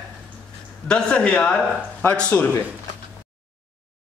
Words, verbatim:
दस हजार अठ सौ रुपए।